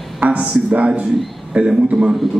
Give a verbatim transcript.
A cidade, ela é muito maior do que